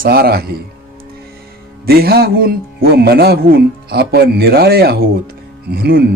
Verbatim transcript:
सार आहे. देहाहून व मनाहून आपण निराळे आहोत म्हणून